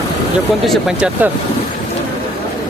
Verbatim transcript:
एकोणतीसशे पंच्याहत्तर